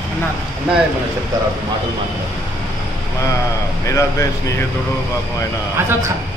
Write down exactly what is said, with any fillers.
అన్న అన్న ఏమన్నా చెప్తారా మాటలు మాట్లాడారు? మా మేధావి స్నేహితుడు పాపం ఆయన ఆజాద్ ఖాన్